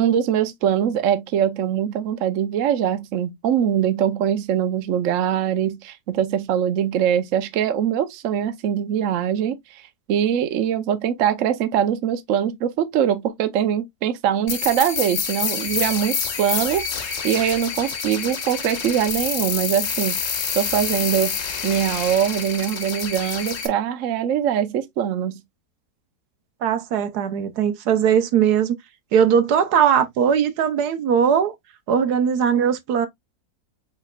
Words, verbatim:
Um dos meus planos é que eu tenho muita vontade de viajar, assim, ao mundo, então conhecer novos lugares. Então você falou de Grécia, acho que é o meu sonho, assim, de viagem. E, e eu vou tentar acrescentar nos meus planos para o futuro, porque eu tenho que pensar um de cada vez, senão virar muitos planos e aí eu não consigo concretizar nenhum. Mas assim, estou fazendo minha ordem, me organizando para realizar esses planos. Tá certo, amiga, tem que fazer isso mesmo. Eu dou total apoio e também vou organizar meus planos